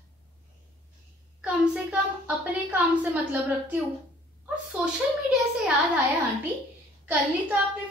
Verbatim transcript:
कम से कम अपने काम से मतलब रखती हूँ। और सोशल मीडिया से याद आया आंटी, कल ही तो आपने